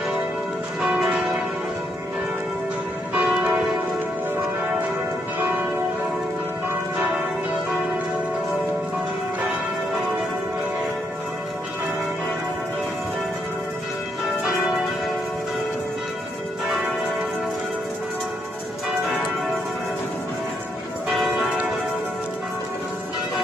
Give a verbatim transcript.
(no speech)